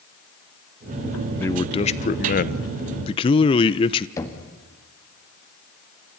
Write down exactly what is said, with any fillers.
They were desperate men, peculiarly interested